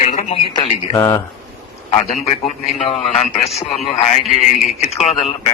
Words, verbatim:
ಹೇಳಿದ್ರೆ ಮುಗೀತು ಅಲ್ಲಿಗೆ. ಅದನ್ ಬಿಟ್ಟು ನೀನು ನಾನ್ ಪ್ರೆಸ್ ಹಾಗೆ ಕಿತ್ಕೊಳ್ಳೋದೆಲ್ಲ